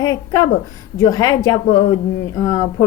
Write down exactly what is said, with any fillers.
है कब, जो है जब